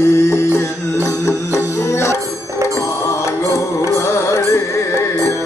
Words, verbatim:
Yeah.